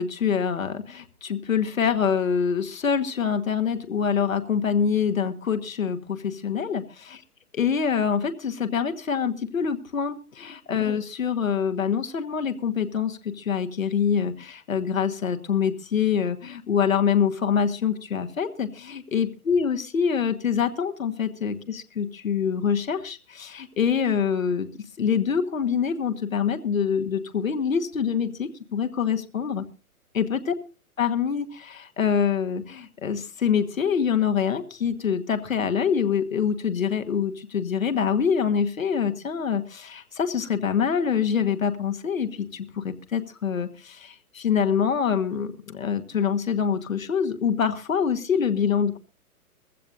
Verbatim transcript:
Tu, heu, tu peux le faire, heu, seul sur internet ou alors accompagné d'un coach, heu, professionnel et heu, en fait, ça permet de faire un petit peu le point, heu, sur, heu, bah, non seulement les compétences que tu as acquéries, heu heu, grâce à ton métier, heu, ou alors même aux formations que tu as faites et puis aussi, heu, tes attentes en fait, heu, qu'est-ce que tu recherches? Et heu, s les deux combinés vont te permettre de de trouver une liste de métiers qui pourraient correspondre et peut-être parmi, heu heu, ces métiers, il y en aurait un qui te taperait à l'œil et où et où te dirais où tu te dirais: «Bah, oui, en effet, heu, tiens, heu, ça, ce serait pas mal, heu, j'y avais pas pensé» et puis tu pourrais peut-être, heu, finalement, hem, heu, te lancer dans autre chose ou parfois aussi le bilan de